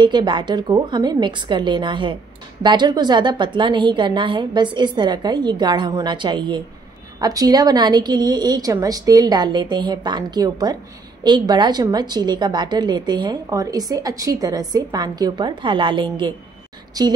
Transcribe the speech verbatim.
के बैटर को हमें मिक्स कर लेना है। बैटर को ज़्यादा पतला नहीं करना है, बस इस तरह का ये गाढ़ा होना चाहिए। अब चीला बनाने के लिए एक चम्मच तेल डाल लेते हैं पैन के ऊपर। एक बड़ा चम्मच चीले का बैटर लेते हैं और इसे अच्छी तरह से पैन के ऊपर फैला लेंगे। चीले